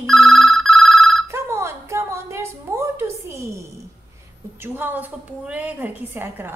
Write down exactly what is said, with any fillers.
Come on, come on, there's more to see. चूहा उसको पूरे घर की सैर करा